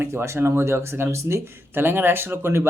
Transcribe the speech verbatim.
వర్షాలు నమోదు అవకాశం కనిపిస్తుంది. తెలంగాణ రాష్ట్రంలో కొన్ని